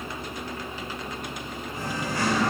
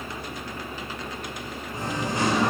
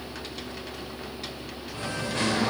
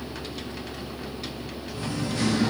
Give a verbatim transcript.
(no speech)